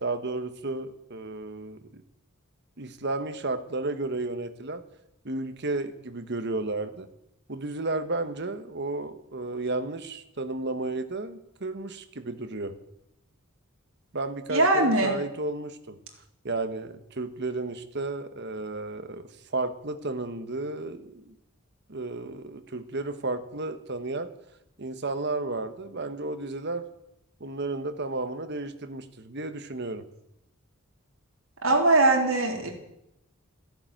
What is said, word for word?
daha doğrusu e, İslami şartlara göre yönetilen bir ülke gibi görüyorlardı. Bu diziler bence o e, yanlış tanımlamayı da kırmış gibi duruyor. Ben birkaç kere Yani şahit olmuştum. Yani Türklerin işte e, farklı tanındığı, e, Türkleri farklı tanıyan insanlar vardı. Bence o diziler bunların da tamamını değiştirmiştir diye düşünüyorum. ama yani